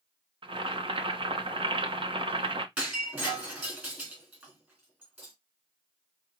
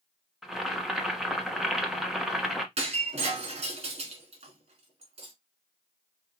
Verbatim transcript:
(no speech)